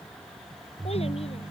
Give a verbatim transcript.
Hola, miren.